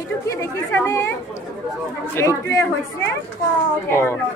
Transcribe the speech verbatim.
এইটো কি দেখিছানে এইটোৱে হৈছে ক